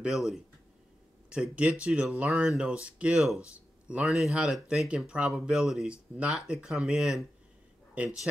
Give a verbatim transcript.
ability to get you to learn those skills, learning how to think in probabilities, not to come in and check